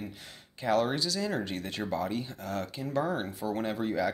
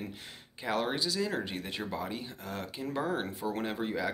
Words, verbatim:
calories is energy that your body uh, can burn for whenever you act